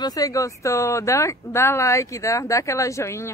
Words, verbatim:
Se você gostou, dá, dá like, dá, dá aquela joinha.